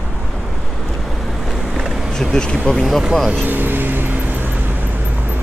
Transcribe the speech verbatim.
Trzy dyszki powinno wpaść.